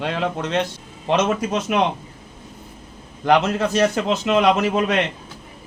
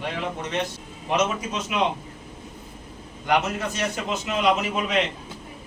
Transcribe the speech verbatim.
হয়ে গেল পরিবেশ। পরবর্তী প্রশ্ন লাবণীর কাছে যাচ্ছে প্রশ্ন, লাবণী বলবে